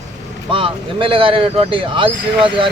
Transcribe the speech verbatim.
మా ఎమ్మెల్యే గారు అయినటువంటి ఆది శ్రీనివాస్ గారి